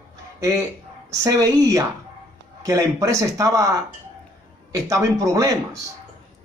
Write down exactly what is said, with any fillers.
eh, se veía que la empresa estaba, estaba en problemas.